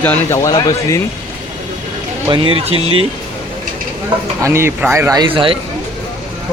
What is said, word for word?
जाऊन जेवायला बसली. पनीर चिल्ली आणि फ्राय राईस आहे.